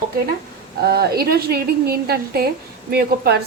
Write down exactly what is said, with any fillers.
ఓకేనా. ఈరోజు రీడింగ్ ఏంటంటే మీ యొక్క పర్సన్